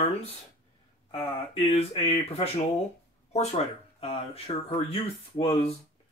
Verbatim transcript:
Arms uh, is a professional horse rider. Uh, her, her youth was